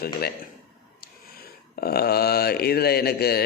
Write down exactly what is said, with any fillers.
இருக்கிறேன். இதில் எனக்கு